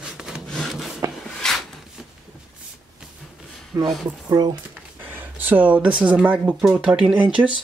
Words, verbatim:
MacBook Pro. So this is a MacBook Pro thirteen inches.